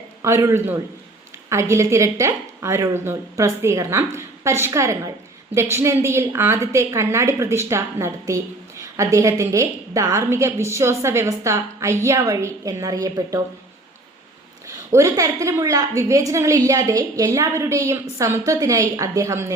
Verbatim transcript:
അരുൾനൂൽ. അഖിലത്തിരട്ട് അരുൾനൂൽ. പ്രസിദ്ധീകരണം പരിഷ്കാരങ്ങൾ. ദക്ഷിണേന്ത്യയിൽ ആദ്യത്തെ കണ്ണാടി പ്രതിഷ്ഠ നടത്തി. അദ്ദേഹത്തിന്റെ ധാർമ്മിക വിശ്വാസ വ്യവസ്ഥ അയ്യാവഴി എന്നറിയപ്പെട്ടു. ഒരു തരത്തിലുമുള്ള വിവേചനങ്ങളില്ലാതെ എല്ലാവരുടെയും സമത്വത്തിനായി അദ്ദേഹം